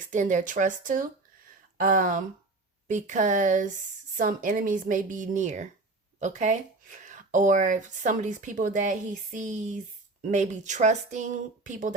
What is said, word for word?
extend their trust to, um, because some enemies may be near, okay? Or some of these people that he sees may be trusting people